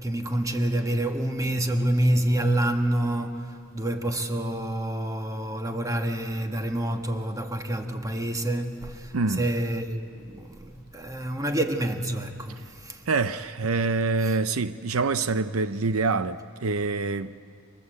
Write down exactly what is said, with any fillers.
che mi concede di avere un mese o due mesi all'anno dove posso lavorare da remoto da qualche altro paese. Mm. Se, una via di mezzo, ecco. Eh, eh, sì, diciamo che sarebbe l'ideale. E